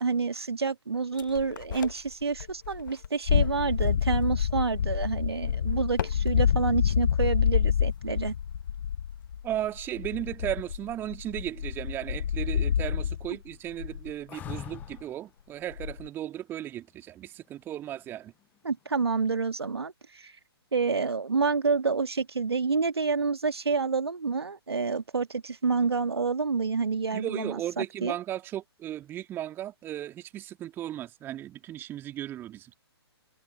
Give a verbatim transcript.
hani, sıcak bozulur endişesi yaşıyorsan bizde şey vardı, termos vardı. Hani, buzdaki suyuyla falan içine koyabiliriz etleri. Aa, şey benim de termosum var. Onun içinde getireceğim. Yani etleri e, termosu koyup içine de e, bir buzluk gibi o. O her tarafını doldurup öyle getireceğim. Bir sıkıntı olmaz yani. Heh, tamamdır o zaman. Eee, mangalı da o şekilde. Yine de yanımıza şey alalım mı? Eee, portatif mangal alalım mı? Hani, yer Yo yo, bulamazsak oradaki diye. mangal çok e, büyük mangal. E, hiçbir sıkıntı olmaz. Yani bütün işimizi görür o bizim.